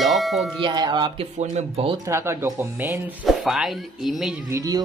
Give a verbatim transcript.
lock हो गया है और आपके फ़ोन में बहुत तरह का डॉक्यूमेंट्स, फाइल, इमेज, वीडियो